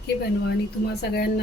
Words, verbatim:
हे बनवा आणि तुम्हा सगळ्यांना